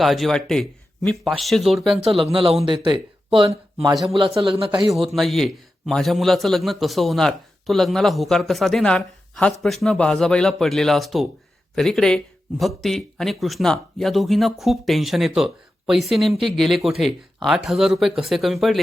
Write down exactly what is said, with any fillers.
काळजी वाटते. मी पाचशे जोडप्यांचं लग्न लावून देते, पण माझ्या मुलाचं लग्न काही होत नाहीये. माझ्या मुलाचं लग्न कसं होणार? तो लग्नाला होकार कसा देणार? हाच प्रश्न बाळजाबाईला पडलेला असतो. तर इकडे भक्ती आणि कृष्णा या दोघींना खूप टेन्शन येतं. पैसे नेमके गेले कुठे? आठ हजार रुपये कसे कमी पडले